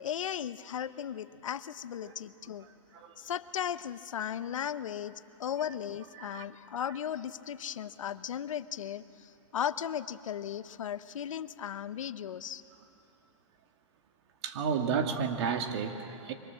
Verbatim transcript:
A I is helping with accessibility too. Subtitles in sign language, overlays, and audio descriptions are generated automatically for films and videos. Oh, that's fantastic.